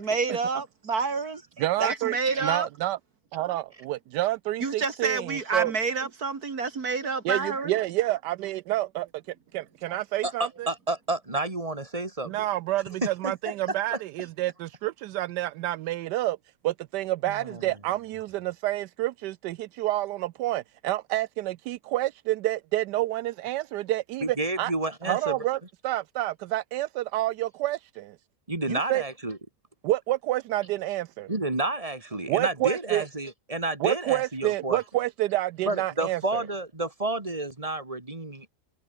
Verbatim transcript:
made up, Myers. John That's three, made up. No, no, hold on. What John three You just said sixteen? we. So I made up something that's made up, yeah, you, Byron. yeah, yeah. I mean, no. Uh, uh, can can can I say Uh, uh, something? uh, uh, uh, now you want to say something? No, brother, because my thing about it is that the scriptures are not, not made up, but the thing about it is that I'm using the same scriptures to hit you all on a point, and I'm asking a key question that, that no one is answering. That We even gave I you an hold answer, on, brother. brother. Stop, stop, because I answered all your questions. You did You not said actually. what? What question I didn't answer? You did not actually, and What I did question? answer. And I What did answer your question? What question. question I did Brother, not the answer? Father, the Father is not redeeming